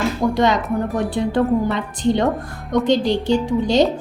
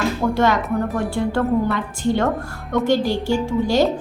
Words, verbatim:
ও তো এখনও পর্যন্ত ঘুমাচ্ছিল। ওকে ডেকে তুলে